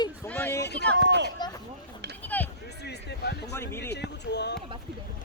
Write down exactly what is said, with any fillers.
동건이 줄 수 있을 때 빨리 동건이 미리. 좋아.